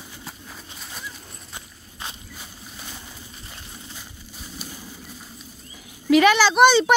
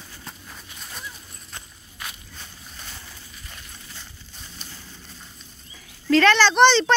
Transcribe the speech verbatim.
Mira la God y